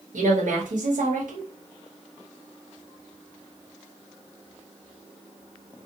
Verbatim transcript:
You know the Matthewses, I reckon?